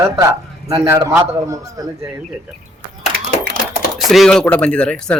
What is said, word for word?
ಹೇಳ್ತಾ ನನ್ನ ಎರಡು ಮಾತುಗಳು ಮುಗಿಸ್ತೇನೆ. ಜೈ ಹಿಂದ್, ಜೈ ಕರ್ನಾಟಕ. ಶ್ರೀಗಳು ಕೂಡ ಬಂದಿದ್ದಾರೆ ಸರ್.